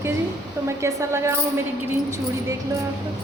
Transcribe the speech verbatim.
जी तो मैं कैसा लगा हूँ मेरी ग्रीन चूड़ी देख लो आप।